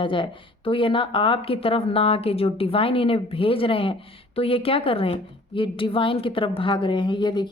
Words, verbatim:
जाए। तो ये ना आपकी तरफ ना आके जो डिवाइन इन्हें भेज रहे हैं, तो ये क्या कर रहे हैं, ये डिवाइन की तरफ भाग रहे हैं। ये देखिए